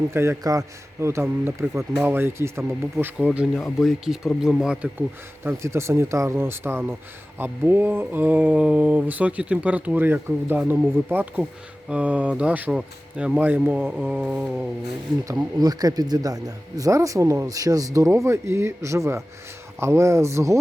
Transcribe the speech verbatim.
яка, ну, там, наприклад, мала якісь там або пошкодження, або якісь проблематику там, фітосанітарного стану, або е, високі температури, як в даному випадку, е, да, що маємо е, ну, там, легке під'їдання. Зараз воно ще здорове і живе. Але згодом